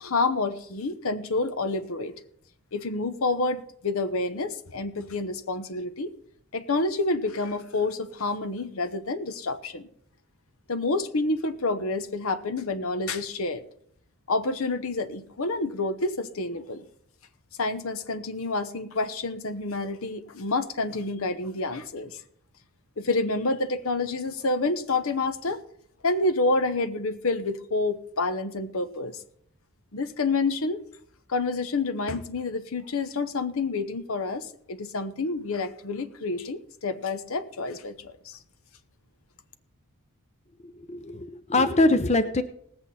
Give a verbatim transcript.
harm or heal, control or liberate. If we move forward with awareness, empathy, and responsibility, technology will become a force of harmony rather than disruption. The most meaningful progress will happen when knowledge is shared. Opportunities are equal and growth is sustainable. Science must continue asking questions and humanity must continue guiding the answers. If we remember that technology is a servant, not a master, then the road ahead will be filled with hope, balance, and purpose. This convention conversation reminds me that the future is not something waiting for us, it is something we are actively creating step by step, choice by choice. After reflecting